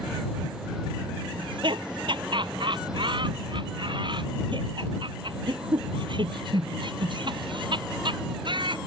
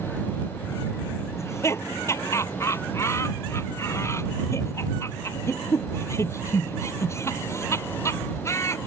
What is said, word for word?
(no speech)